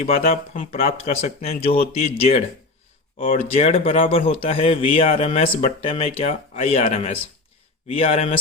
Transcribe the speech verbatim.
बाधा हम प्राप्त कर सकते हैं जो होती है जेड, और जेड बराबर होता है वी आर एम एस बट्टे में क्या I R M S. We R M S